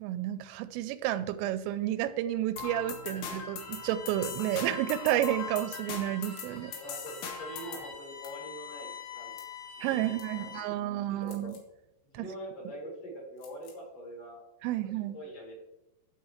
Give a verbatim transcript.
まあ、なんかはちじかんとかその苦手に向き合うってなるとちょっとねなんか大変かもしれないですよね。あ、そうです。それも本当に終わりのない期間はいはい。ああ、自分確かはやっぱ大学生活が終わればそれがに。はいはい。もういいやめ